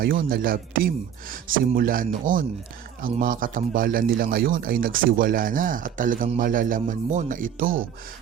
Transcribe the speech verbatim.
ngayon na love team. Simula noon, ang mga katambalan nila ngayon ay nagsiwala na at talagang malalaman mo na ito